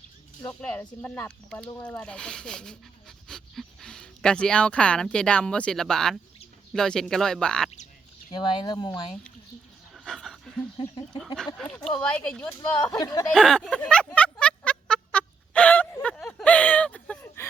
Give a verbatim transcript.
ลกแล้วสิมันหนับปลาลุงไว้ว่าได้จะเข็นกะสิเอาขาน้ำเจดำว่าสิละบาทร้อยเซนก็ร้อยบาทจะไว้แล้วมวยบ่ไว้ก็ยุดบ่ยุดได้